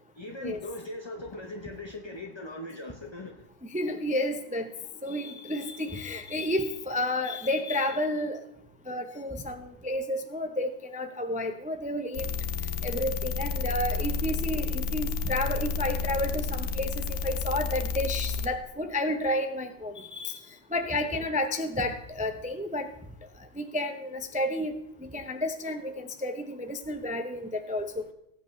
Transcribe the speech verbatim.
Yes. Yes, that's so interesting. If uh, they travel uh, to some places, no, they cannot avoid. No, they will eat everything. And uh, if we see, if we travel, if I travel to some places, if I saw that dish, that food, I will try in my home. But I cannot achieve that uh, thing. But we can study, we can understand, we can study the medicinal value in that also.